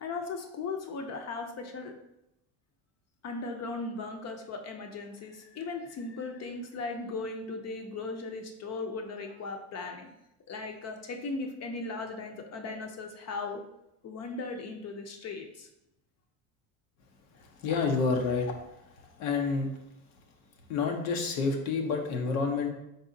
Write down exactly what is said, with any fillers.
And also, schools would have special underground bunkers for emergencies. Even simple things like going to the grocery store would require planning, like uh, checking if any large din- uh, dinosaurs have wandered into the streets. Yeah, you are right. And not just safety but environment